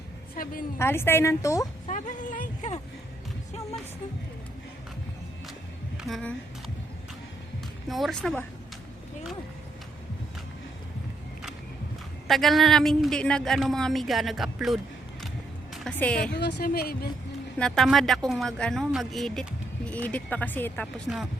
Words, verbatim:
Sabi niya. Alis tayo ng two? Sabi ni Laika. Siya umalis ng two. Uh-huh. Anong oras na ba? Ayun. Tagal na namin hindi nag ano mga amiga, nag-upload. Kasi sabi ko sa may event natamad akong mag ano, mag-edit. I-edit pa kasi tapos na